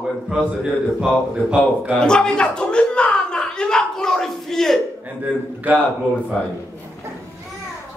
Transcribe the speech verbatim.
When pastor heard the power, the power of God, and then God glorified you.